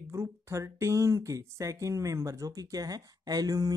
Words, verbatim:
group thirteen के second member जो कि क्या है एल्यूमिनियम